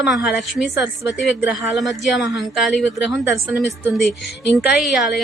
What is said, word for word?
మహాలక్ష్మి, సరస్వతి విగ్రహాల మధ్య మహంకాళి విగ్రహం దర్శనమిస్తుంది. ఇంకా ఈ ఆలయం